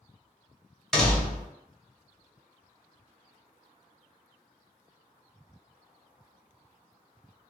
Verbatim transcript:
(no speech)